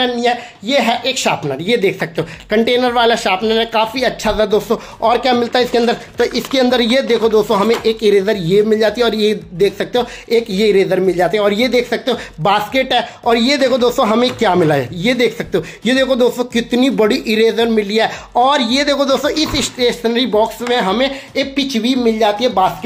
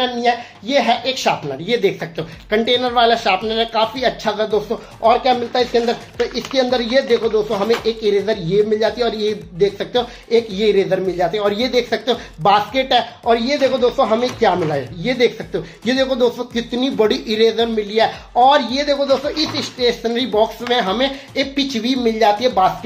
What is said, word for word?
ये है एक शार्पनर, ये देख सकते हो कंटेनर वाला शार्पनर है, काफी अच्छा था दोस्तों। और क्या मिलता है इसके अंदर, तो इसके अंदर ये देखो दोस्तों हमें एक इरेजर ये मिल जाती है और ये देख सकते हो एक ये इरेजर मिल जाते हैं और ये देख सकते हो बास्केट है। और ये देखो दोस्तों हमें क्या मिला है, ये देख सकते हो, ये देखो दोस्तों कितनी बड़ी इरेजर मिली है। और ये देखो दोस्तों इस स्टेशनरी बॉक्स में हमें एक पिच भी मिल जाती है बास्केट